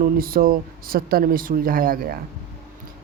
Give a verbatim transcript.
उन्नीस सौ सत्तर में सुलझाया गया।